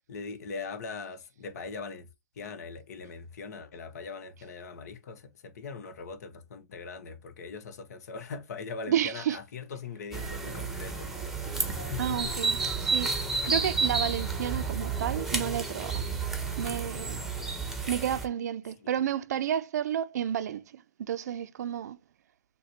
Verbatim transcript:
Le, di- le hablas de paella valenciana y le, y le menciona que la paella valenciana lleva mariscos, se, se pillan unos rebotes bastante grandes porque ellos asocian solo la paella valenciana a ciertos ingredientes en concreto. Ah, ok, sí. Creo que la valenciana como tal no la he probado. Me, me queda pendiente. Pero me gustaría hacerlo en Valencia. Entonces es como